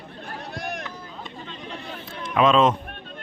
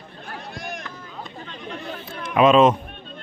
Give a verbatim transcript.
আবারও